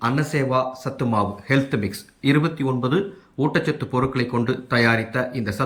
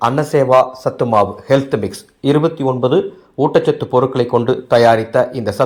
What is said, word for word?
அன்னசேவா சத்துமாவு health mix இருபத்தி ஒன்பது ஊட்டச்சத்து பொருட்களை கொண்டு தயாரித்த இந்த